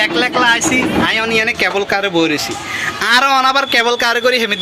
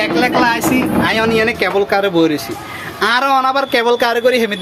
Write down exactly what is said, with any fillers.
একলা একলা আইসি আই অনি এনে কেবল কারে বই রয়েছি আরও অনাবার কেবল কারে করি হেমি